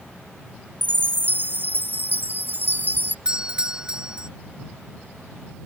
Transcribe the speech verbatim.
(no speech)